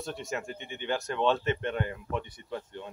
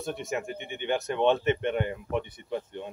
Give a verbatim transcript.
Ci siamo sentiti diverse volte per un po' di situazioni.